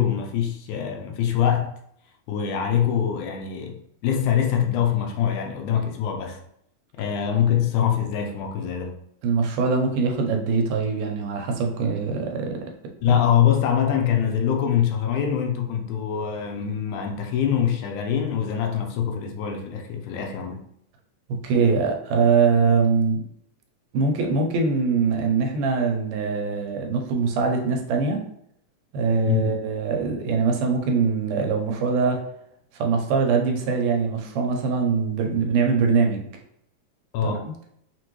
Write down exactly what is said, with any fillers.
ومفيش مفيش وقت، وعليكوا يعني لسه لسه هتبدأوا في المشروع، يعني قدامك أسبوع بس. آه، ممكن تتصرف ازاي في موقف زي ده؟ المشروع ده ممكن ياخد قد ايه طيب؟ يعني على حسب آه، لا هو بص، عامة كان نازل لكم من شهرين وانتوا كنتوا آه، منتخين ومش شغالين، وزنقتوا نفسكم في الأسبوع اللي في الآخر في الآخر ده. اوكي. آم، ممكن ممكن ان احنا ن- نطلب مساعدة ناس تانية. مم. آه، يعني مثلا ممكن لو المشروع ده، فلنفترض هدي مثال، يعني مشروع مثلا بر- بنعمل برنامج. اه. تمام.